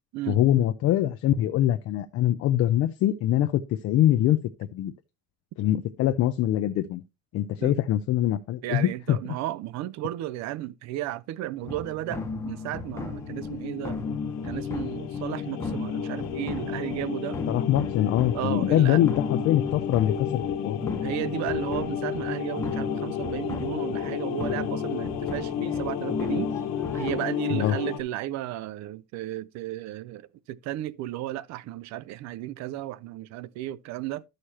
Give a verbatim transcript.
إمم. وهو معترض عشان بيقول لك أنا أنا مقدّر نفسي إن أنا آخُد تسعين مليون في التجديد، في الم في التلات مواسم اللي جددهم، أنت طب شايف إحنا وصلنا لمرحلة يعني أنت ما إيه؟ هو ما هو أنتم برضه يا جدعان، هي على فكرة الموضوع ده بدأ من ساعة ما ما كان اسمه إيه ده، كان اسمه صالح محسن والّا مش عارف إيه اللي الأهلي جابه ده. صلاح محسن آه، آه ده ده ال ده ال حرفيًا الطفرة اللي كسرت الكورة. هي دي بقى اللي هو من ساعة ما الأهلي جابه مش عارف بخمسة وأربعين مليون والّا حاجة، وهو لاعب أصلًا ما يدفعش فيه سبعة آلاف جنيه، هي بقى دي اللي آه. خلّت اللعيبة ت ت تتّنِك، واللي هو لأ إحنا مش عارف إيه، إحنا عايزين كذا وإحنا مش عارف إيه والكلام ده.